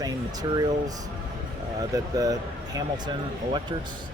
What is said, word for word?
same materials uh, that the Hamilton Electrics